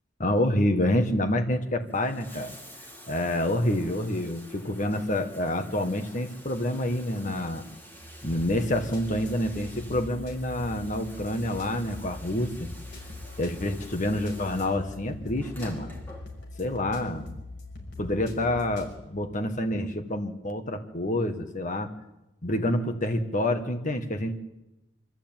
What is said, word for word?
Ah, horrível. A gente, ainda mais gente que é pai, né, cara? É horrível, horrível. Fico vendo essa. é, Atualmente tem esse problema aí, né? Na, nesse assunto ainda, né? Tem esse problema aí na, na Ucrânia lá, né? Com a Rússia. E às vezes tu vê no jornal assim, é triste, né, mano? Sei lá. Poderia estar botando essa energia pra uma outra coisa, sei lá. Brigando por território. Tu entende que a gente.